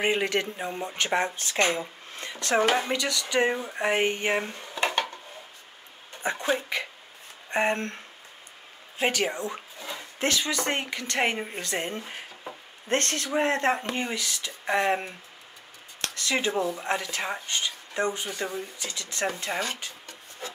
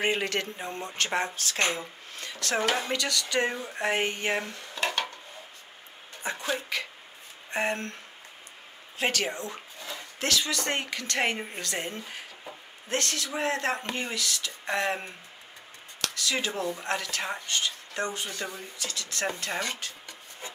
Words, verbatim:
really didn't know much about scale. So let me just do a um, a quick um, video. This was the container it was in. This is where that newest um, pseudobulb had attached. Those were the roots it had sent out.